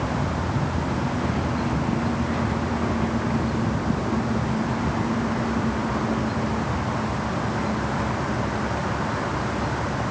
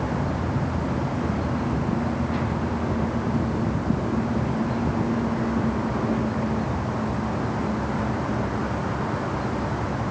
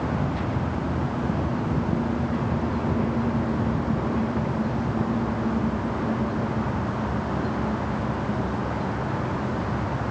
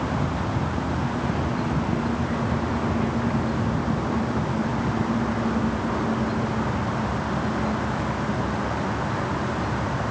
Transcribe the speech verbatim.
(no speech)